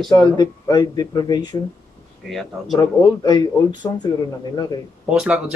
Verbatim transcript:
Visual dep ay deprivation. Kaya tawag Brag old ay old song siguro na nila kay. Post lang